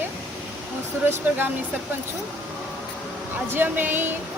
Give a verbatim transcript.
હું સુરેશપર ગામની સરપંચ છું. આજે અમે અહીં